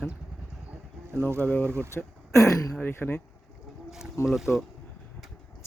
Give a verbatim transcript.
নৌকা ব্যবহার করছে। আর এখানে মূলত